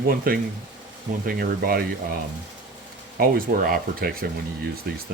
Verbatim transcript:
One thing, one thing, everybody, um, always wear eye protection when you use these things.